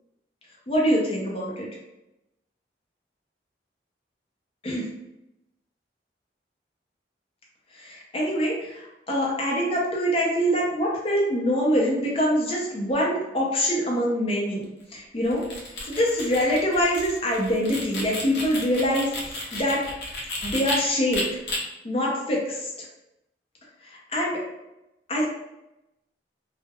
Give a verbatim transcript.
What do you think about it? Anyway, uh, adding up to it, I feel that what felt normal becomes just one option among many. You know, so this relativizes identity. Like people realize that they are shaped, not fixed. And I